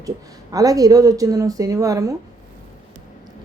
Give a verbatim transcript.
అలాగే ఈరోజు వచ్చిందను శనివారము